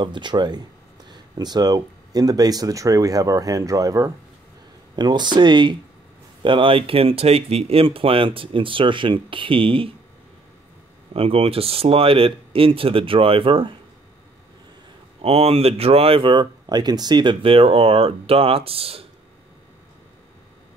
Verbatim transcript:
of the tray. And so in the base of the tray we have our hand driver, and we'll see that I can take the implant insertion key. I'm going to slide it into the driver. On the driver I can see that there are dots